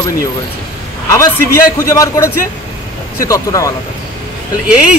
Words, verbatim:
নিয়োগ হয়েছে, আবার সিবিআই খুঁজে বার করেছে, সে তথ্যটাও আলাদা। তাহলে এই